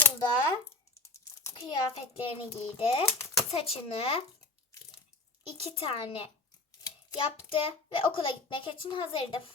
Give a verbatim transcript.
okulda kıyafetlerini giydi. Saçını iki tane yaptı ve okula gitmek için hazırdı.